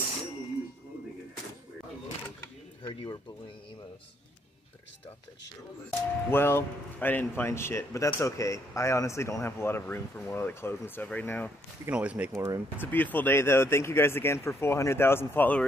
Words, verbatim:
Heard you were bullying emos. Better stop that shit. Well, I didn't find shit, but that's okay. I honestly don't have a lot of room for more like clothes and stuff right now. You can always make more room. It's a beautiful day though. Thank you guys again for four hundred thousand followers.